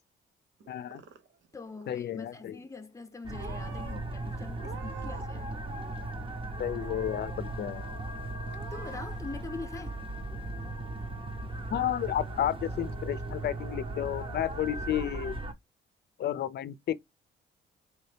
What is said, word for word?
हाँ, तो सही है बस यार, ऐसे सही। ही हंसते हंसते मुझे याद है कि हमने कहा चलो किसी किया जाए। सही है यार, बढ़िया है। तुम बताओ तुमने कभी लिखा है? हाँ, आप आप जैसे इंस्पिरेशनल राइटिंग लिखते हो, मैं थोड़ी सी रोमांटिक